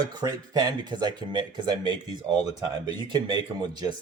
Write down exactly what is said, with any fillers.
a crit fan because I can make because I make these all the time, but you can make them with just